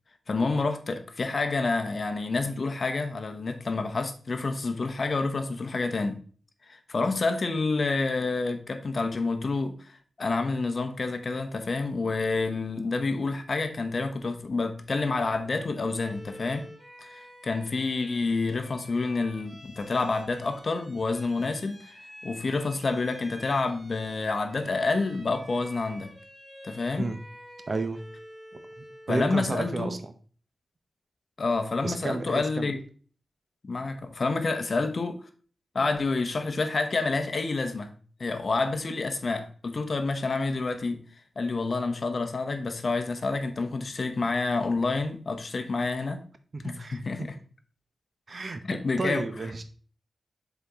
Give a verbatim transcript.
فالمهم رحت في حاجة، أنا يعني ناس بتقول حاجة على النت، لما بحثت ريفرنسز بتقول حاجة وريفرنس بتقول حاجة تاني. فرحت سألت ال- الكابتن بتاع الجيم، قلت له أنا عامل نظام كذا كذا أنت فاهم، وده بيقول حاجة. كان تقريبا كنت بتكلم على العدات والأوزان أنت فاهم. كان في ريفرنس بيقول ان ال... انت تلعب عدات اكتر بوزن مناسب، وفي ريفرنس لا بيقول لك انت تلعب آه، عدات اقل باقوى وزن عندك انت فاهم. امم. ايوه. ودي ممكن فلما اساعدك فيها سالته اصلا. اه فلما بس كمل، سالته اسف قال كمل. لي معاك. فلما كده سالته قعد يشرح لي شويه حاجات كده ملهاش اي لازمه، هي وقعد بس يقول لي اسماء. قلت له طيب ماشي هنعمل ايه دلوقتي؟ قال لي والله انا مش هقدر اساعدك، بس لو عايزني اساعدك انت ممكن تشترك معايا اونلاين او تشترك معايا هنا. بكام؟ طيب ماشي.